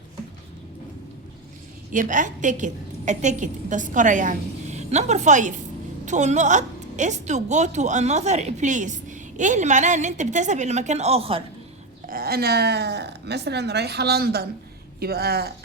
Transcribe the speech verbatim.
يبقى ticket a ticket تذكرة يعني. number five to نقط is to go to another place. ايه اللي معناها ان انت بتذهب الى مكان اخر. انا مثلا رايحة لندن يبقى